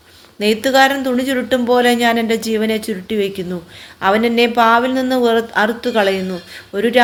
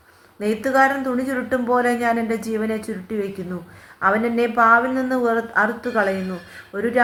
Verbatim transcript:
നെയ്ത്തുകാരൻ തുണി ചുരുട്ടും പോലെ ഞാൻ എൻ്റെ ജീവനെ ചുരുട്ടി വയ്ക്കുന്നു. അവൻ എന്നെ പാവിൽ നിന്ന് അറുത്തു കളയുന്നു. ഒരു